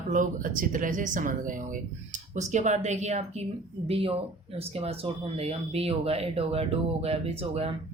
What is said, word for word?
आप लोग अच्छी तरह से समझ गए होंगे। उसके बाद देखिए आपकी बी हो, उसके बाद शॉर्ट फॉर्म देगा बी होगा, एड होगा, डू होगा, विच होगा,